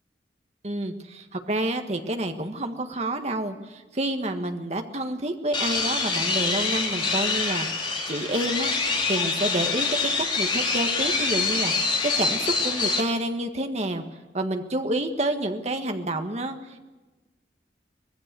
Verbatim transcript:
Ừm, thật ra á thì cái này cũng hông có khó đâu. Khi mà mình đã thân thiết với ai đó và bạn bè lâu năm mình coi như là chị em á, thì mình sẽ để ý tới cái cách người khác giao tiếp. Ví dụ như là cái cảm xúc của người ta đang như thế nào và mình chú ý tới những cái hành động nó